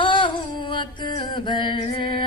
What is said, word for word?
Akbar.